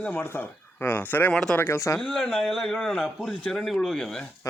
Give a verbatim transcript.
ಮಾಡ್ತಾವ್ರೆ. ಹಾಂ, ಸರಿಯಾಗಿ ಮಾಡ್ತಾವ್ರೆ ಕೆಲಸ? ಇಲ್ಲ ಅಣ್ಣ, ಎಲ್ಲ ಹೇಳೋಣ ಪೂರ್ತಿ ಚರಂಡಿಗಳು ಹೋಗ್ಯಾವೆ.